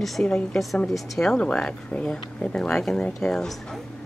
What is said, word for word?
To see if I can get somebody's tail to wag for you. They've been wagging their tails.